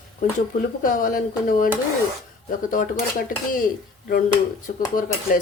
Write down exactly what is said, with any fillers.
కొంచెం పులుపు కావాలనుకున్న వాళ్ళు ఒక తోటకూర కట్టకి రెండు చుక్కకూర కట్టలు